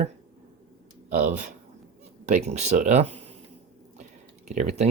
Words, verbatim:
of baking soda. Get everything